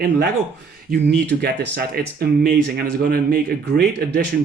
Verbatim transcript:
in Lego. You need to get this set. It's amazing and it's going to make a great addition